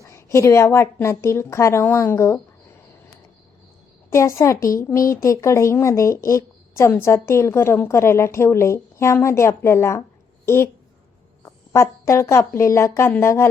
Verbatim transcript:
हिरव्या वाटणातील खारं वांग. त्यासाठी मी इथे कढईमध्ये एक चमचा तेल गरम करायला ठेवले. ह्यामध्ये आपल्याला एक पातळ कापलेला कांदा घाल